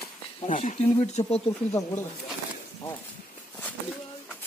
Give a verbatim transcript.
तीन बीट चपात सुद्धा